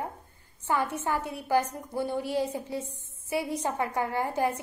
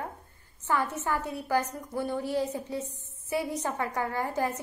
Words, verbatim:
साथ ही साथ यदि पर्सन गोनोरिया या सिफिलिस से भी सफ़र कर रहा है तो ऐसे